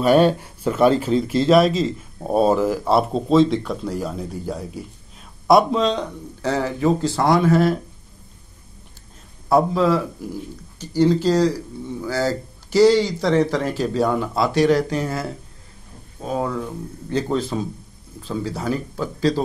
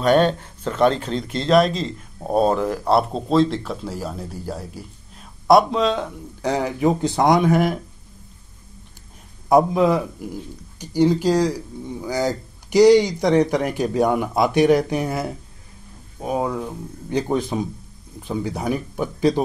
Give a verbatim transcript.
है सरकारी खरीद की जाएगी और आपको कोई दिक्कत नहीं आने दी जाएगी। अब जो किसान हैं, अब इनके कई तरह तरह के बयान आते रहते हैं और ये कोई संवैधानिक पद पे तो